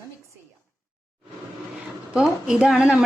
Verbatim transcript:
Mix ചെയ്യാം. അപ്പോൾ ഇതാണ് നമ്മുടെ